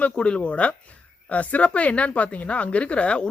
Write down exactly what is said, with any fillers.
குடிலோட சிறப்பே என்னன்னு பார்த்தீங்கன்னா அங்கே இருக்கிற